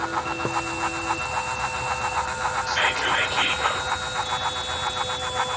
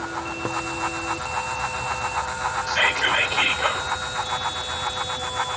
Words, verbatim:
Take the keep.